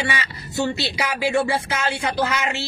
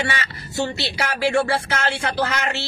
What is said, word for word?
kena suntik K B dua belas kali satu hari.